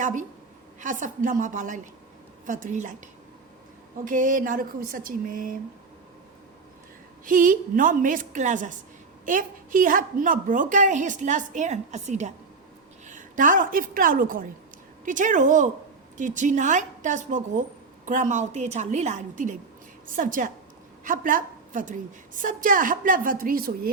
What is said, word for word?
ရပြီ hasaf နောက်မှာပါလိုက်လေ factory လိုက်တယ် okay နောက်တစ်ခုဆက်ကြည့်မယ် he not missed classes if he had not broken his legs in an accident ဒါတော့ if cloud လို့ခေါ်တယ်ဒီချေတော့ဒီ G nine textbook ကို grammar ကိုတေချာလေ့လာလို့သိလိုက် subject habla factory subject habla factory ဆိုရင်